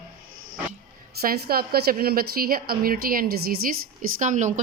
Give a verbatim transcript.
Science का आपका chapter number three है इम्यूनिटी एंड डिजीज़। इसका हम लोगों को